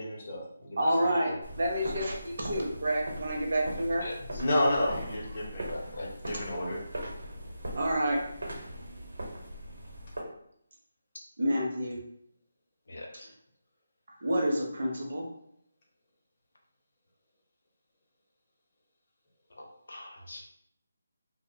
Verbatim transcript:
stuff. All right, that means you have to do two, correct? When I get back to her? No, no, you just did it in different order. All right. Matthew. Yes. What is a principle?